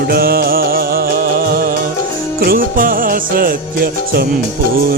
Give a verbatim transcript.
కృపా సత్య సంపూర్ణ